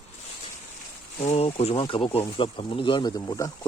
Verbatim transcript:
Oo, kocaman kabak olmuş. Bak ben bunu görmedim burada.